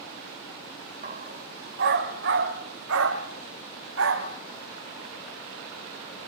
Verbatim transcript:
(no speech)